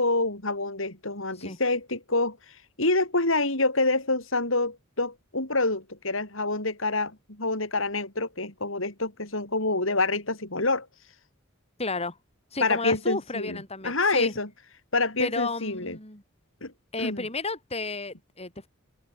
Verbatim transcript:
un jabón de estos Sí. antisépticos. Y después de ahí yo quedé fue usando dos- un producto que era el jabón de cara, un jabón de cara neutro, que es como de estos que son como de barritas sin olor, Claro. Sí, para como de piel azufre sensible. vienen también. Ajá, Sí. eso, para piel Pero sensible. mm, eh, primero te, eh, te